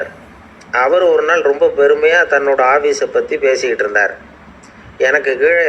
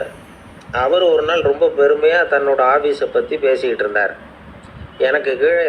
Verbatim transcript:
அவர் ஒரு நாள் ரொம்ப பெருமையாக தன்னோட ஆஃபீஸை பற்றி பேசிக்கிட்டு இருந்தார். எனக்கு கீழே